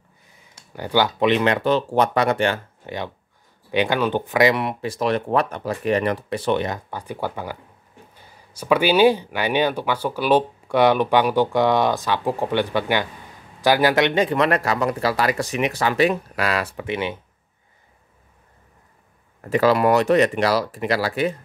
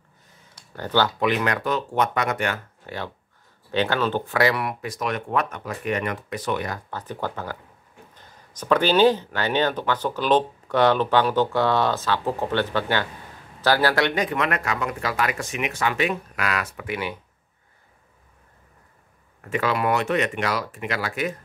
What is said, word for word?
Nah itulah polimer tuh kuat banget ya. Ya bayangkan untuk frame pistolnya kuat, apalagi hanya untuk pisau ya, pasti kuat banget. Seperti ini. Nah ini untuk masuk ke loop, ke lubang untuk ke sabuk, kopling sebagainya. Cara nyantelinnya gimana? Gampang, tinggal tarik ke sini ke samping. Nah seperti ini. Nanti kalau mau itu ya tinggal ginikan lagi.